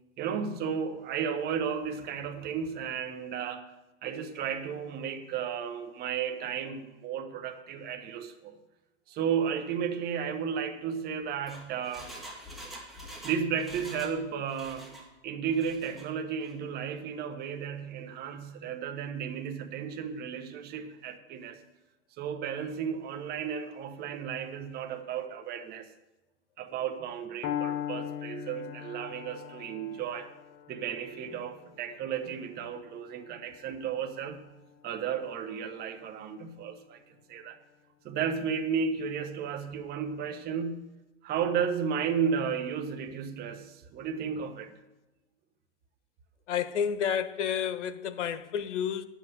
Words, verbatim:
you know. So I avoid all these kind of things, and uh, I just try to make uh, my time more productive and useful. So ultimately I would like to say that uh, this practice help uh, integrate technology into life in a way that enhance rather than diminish attention, relationship, happiness. So balancing online and offline life is not about awareness, about boundary, purpose, presence, allowing us to enjoy the benefit of technology without losing connection to ourselves, other, or real life around us. I can say that. So that's made me curious to ask you one question. How does mind uh, use reduce stress? What do you think of it? I think that uh, with the mindful use